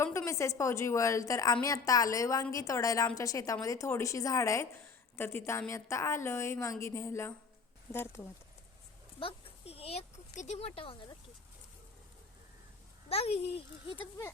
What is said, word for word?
Welcome to Mrs फौजी world. तर आम्ही आता आलोय वांगी तोडायला। आमच्या शेतामध्ये थोडीशी झाडं आहेत, तर तिथं आम्ही आता आलोय वांगी न्यायला। धरतो बघ, एक किती मोठा वांगा बघ की, बघ इथं